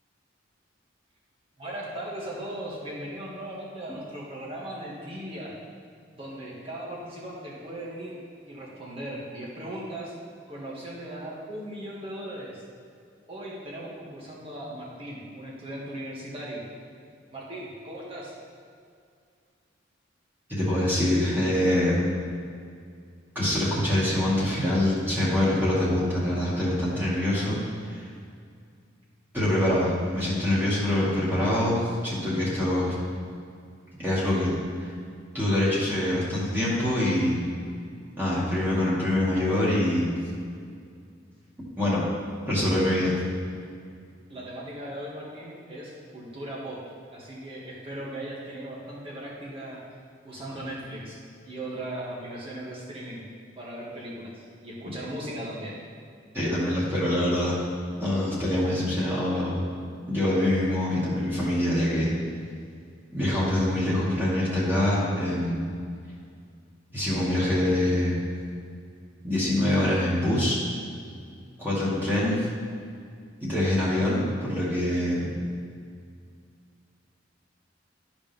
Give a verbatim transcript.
Buenas tardes a todos, bienvenidos nuevamente a nuestro programa de trivia, donde cada participante puede venir y responder diez preguntas con la opción de ganar un millón de dólares. Hoy tenemos concursando a Martín, un estudiante universitario. Martín, ¿cómo estás? ¿Qué te puedo decir? Eh, que solo escuchar ese momento final se me ponen los pelos de punta, de verdad estoy bastante nervioso, pero preparado. Me siento nervioso, pero preparado. Siento que esto es algo que tuve que haber hecho hace bastante tiempo y nada, primero con el premio mayor y bueno, resolver mi vida. La temática de hoy, Martín, es cultura pop, así que espero que hayas tenido bastante práctica usando Netflix y otras aplicaciones de streaming para ver películas y escuchar música también. Sí, también lo espero, la verdad. Ah, estaría muy decepcionado yo de mí mismo y también mi familia, ya que viajamos desde muy lejos para venir hasta acá. Eh, hicimos un viaje de diecinueve horas en bus, cuatro en tren y tres en avión, por lo que